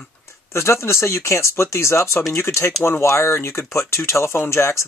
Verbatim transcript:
There's nothing to say you can't split these up. So I mean, you could take one wire and you could put two telephone jacks